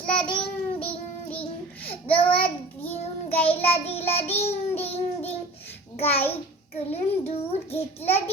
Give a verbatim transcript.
डिंग डिंग डिंग, गवत घेऊन गाईला दिला डिंग डिंग डिंग, गाईकडून दूध घेतलं.